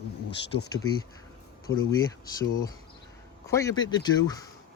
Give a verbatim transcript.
stuff to be put away, so quite a bit to do.